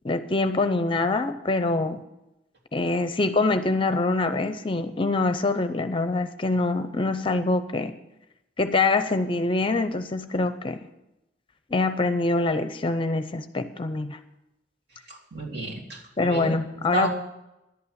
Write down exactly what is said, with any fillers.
de tiempo ni nada, pero eh, sí cometí un error una vez y, y no, es horrible. La verdad es que no, no es algo que, que te haga sentir bien, entonces creo que he aprendido la lección en ese aspecto, amiga. Muy bien. Pero bueno, ahora